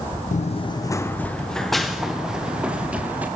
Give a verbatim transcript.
(no speech)